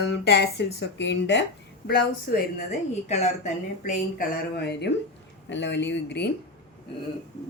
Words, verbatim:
Tassels ഒക്കെ ഉണ്ട്. Blouse വരുന്നത് ഈ കളർ തന്നെ, പ്ലെയിൻ കളർ വരും, നല്ല ഒലിവ് ഗ്രീൻ